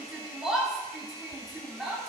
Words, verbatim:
Is it lost between two mountains?